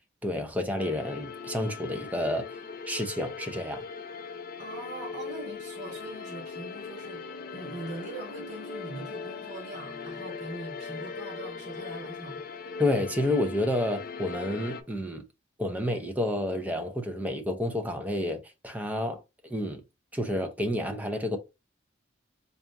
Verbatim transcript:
对，和家里人相处的一个事情是这样。哦哦，那你所所以你指的评估就是你你能力上会根据你的这个工作量，然后给你评估多少多少时间来完成。对，其实我觉得我们，嗯，我们每一个人或者是每一个工作岗位，他，嗯，就是给你安排了这个